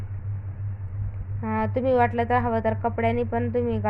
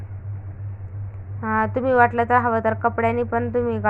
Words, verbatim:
हा तुम्ही वाटलं तर हवं तर कपड्याने पण तुम्ही